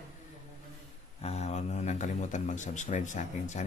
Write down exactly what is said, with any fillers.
uh, huwag nyo nang kalimutan mag-subscribe sa aking channel.